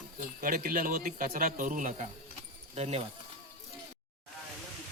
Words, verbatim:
गड किल्ल्यांवरती कचरा करू नका. धन्यवाद.